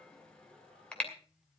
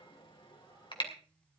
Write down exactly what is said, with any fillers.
(no speech)